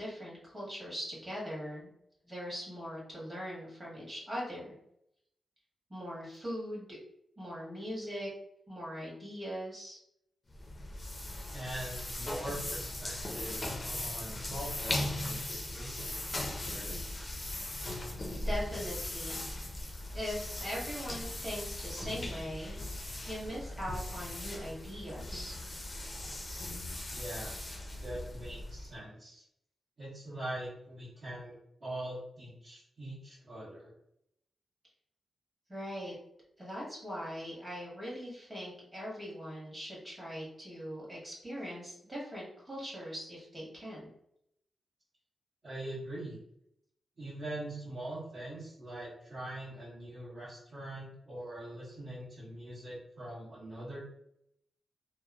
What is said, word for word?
different cultures together, there's more to learn from each other. More food, more music, more ideas. And more perspective on small things and situations, Definitely. If everyone thinks the same way, you miss out on new ideas. right? Yeah, that makes sense. It's like we can all teach each other. Right. That's why I really think everyone should try to experience different cultures if they can. I agree. Even small things like trying a new restaurant or listening to music from another